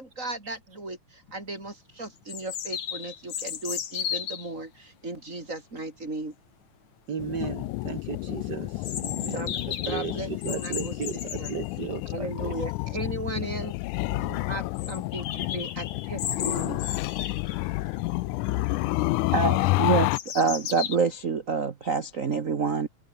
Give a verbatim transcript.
God that do it, and they must trust in your faithfulness. You can do it even the more in Jesus' mighty name. Amen. Thank you, Jesus. God, God bless you, my good sister. Hallelujah. Anyone else have something to say, a testimony? Uh, yes, uh, God bless you, uh, Pastor, and everyone.